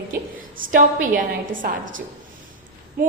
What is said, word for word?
എനിക്ക് സ്റ്റോപ്പ് ചെയ്യാനായിട്ട് സാധിച്ചു.